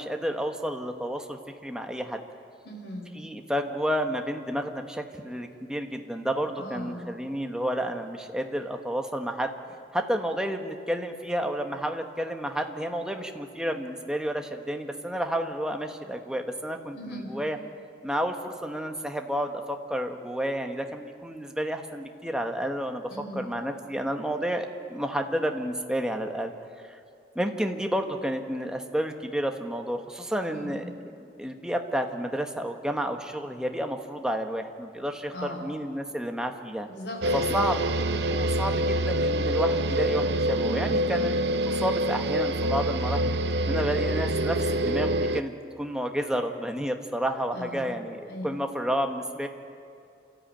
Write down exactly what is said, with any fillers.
مش قادر أوصل لتواصل فكري مع أي حد، اهم. في فجوة ما بين دماغنا بشكل كبير جدًا، ده برضه كان آه. مخلّيني اللي هو لأ، أنا مش قادر أتواصل مع حد، حتى المواضيع اللي بنتكلم فيها أو لمّا أحاول أتكلم مع حد هي مواضيع مش مثيرة بالنسبة لي ولا شادّاني، بس أنا باحاول اللي هو أمشّي الأجواء، بس أنا كنت من اهم. جوايا مع أول فرصة إن أنا أنسحب وأقعد أفكّر جوايا، يعني ده كان بيكون بالنسبة لي أحسن بكتير على الأقل وأنا بافكّر اهم. مع نفسي، أنا المواضيع محددة بالنسبة لي على الأقل. يمكن دي برضه كانت من الأسباب الكبيرة في الموضوع، خصوصًا إن اهم. البيئة بتاعة المدرسة أو الجامعة أو الشغل هي بيئة مفروضة على الواحد، ما بيقدرش يختار مين آه. الناس اللي معاه فيها، بالضبط. فصعب وصعب جدًا إن الواحد يلاقي واحد شبهه، يعني كانت تصادف أحيانًا في بعض المراحل إن أنا بالاقي ناس نفس الدماغ ودي كانت بتكون معجزة ربانية بصراحة وحاجة أيوه، يعني أيوه. قمة في الروعة بالنسبة